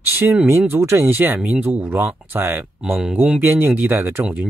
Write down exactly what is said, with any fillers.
亲民族阵线民族武装在蒙攻边境地带的政府军